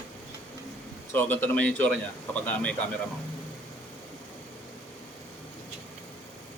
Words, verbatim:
So, ganito naman yung itsura niya kapag may camera mo.